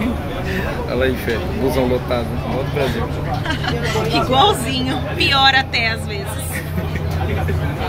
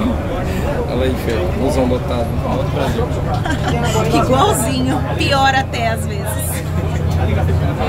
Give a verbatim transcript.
Olha aí, Fê, busão lotado. Outro Brasil. Igualzinho, pior até às vezes.